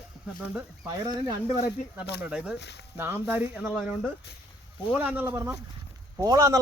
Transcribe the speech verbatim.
നട്ടുണ്ട്. പയർ തന്നെ രണ്ട് വെറൈറ്റി നട്ടുണ്ട് കേട്ടോ. ഇത് നാംദാരി എന്നുള്ളതിനുണ്ട്, പോള എന്നുള്ള പറഞ്ഞാൽ പോള എന്നുള്ള